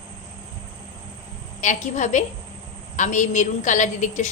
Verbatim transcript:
একইভাবে আমি এই মেরুন কালার যে দেখতে